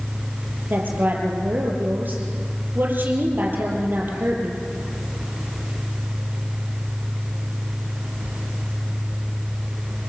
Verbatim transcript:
That's bright little girl of yours. What did she mean by telling you not to hurt me?